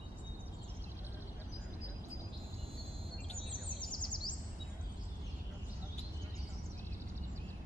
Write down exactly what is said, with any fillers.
(no speech)